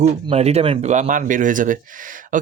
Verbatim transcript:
মানে ডিটারমিনেন্ট বা মান বের হয়ে যাবে।